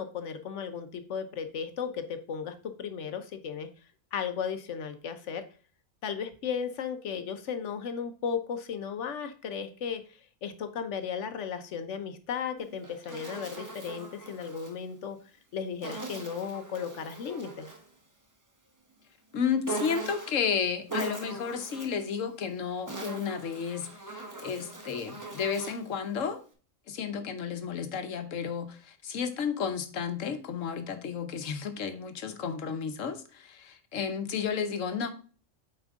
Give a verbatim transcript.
o poner como algún tipo de pretexto o que te pongas tú primero si tienes algo adicional que hacer. Tal vez piensan que ellos se enojen un poco si no vas, crees que esto cambiaría la relación de amistad, que te empezarían a ver diferente si en algún momento les dijeras que no colocaras límites. Mm, siento que a lo mejor si les digo que no una vez, este, de vez en cuando, siento que no les molestaría, pero si es tan constante, como ahorita te digo que siento que hay muchos compromisos, em, si yo les digo no.